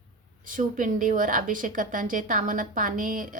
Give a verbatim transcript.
शिवपिंडीवर अभिषेक करताना जे ताम्हणात पाणी